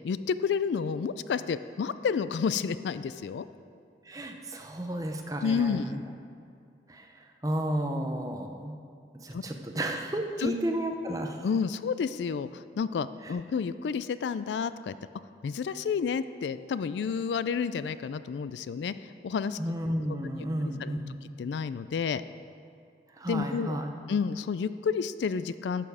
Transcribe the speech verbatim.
言ってくれるのを、もしかして待ってるのかもしれないですよ。そうですかうね。ん。ああ、じゃ、ちょっと聞いてみようかな。うん、そうですよ。なんか、うん、今日ゆっくりしてたんだとか言って、あ、珍しいねって多分言われるんじゃないかなと思うんですよね。お話うーん、聞いてもそんなにゆっくりされるうんうん。時ってないので。ではいも、はうん、い。そうゆっくりしてる時間